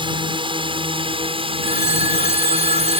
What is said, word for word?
(no speech)